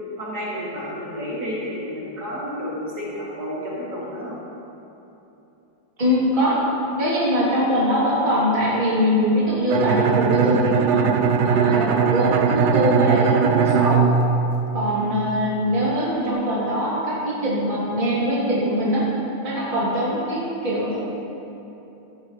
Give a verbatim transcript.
Hôm nay mình bận mình nghỉ đi thì mình có thường xuyên tập bộ trong cái tuần đó hông? Ừm, có. Nếu như mà trong tuần đó vẫn còn tại vì mình ví dụ như là thường cuối tuần mình có, ờ, tập luyện thứ Tư với lại thứ Sáu. Còn, ờ, nếu nếu mà trong tuần đó các cái trình còn ngang với lịch trình của mình á, nó đã còn trống cái kiểu